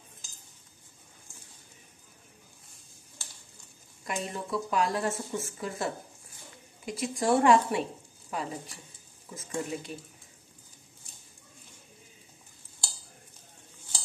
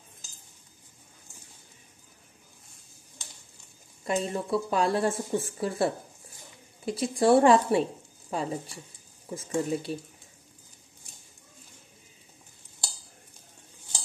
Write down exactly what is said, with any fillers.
काही लोक पालक असं कुस्करतात, त्याची चव राहत नाही पालकची कुस्करले की.